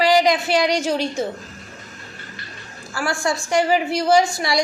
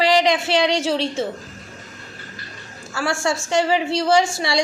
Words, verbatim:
অ্যাফেয়ারে জড়িত আমার subscriber viewers নালে